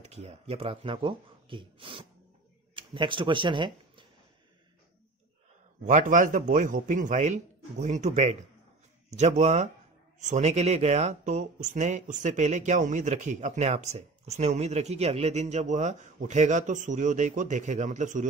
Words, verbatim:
किया या प्रार्थना को की। नेक्स्ट क्वेश्चन है, what was the boy hopping while going to bed. जब वह सोने के लिए गया तो उसने उससे पहले क्या उम्मीद रखी अपने आप से। उसने उम्मीद रखी कि अगले दिन जब वह उठेगा तो सूर्योदय को देखेगा, मतलब सूर्य